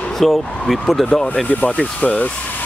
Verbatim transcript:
So we put the dog on antibiotics first.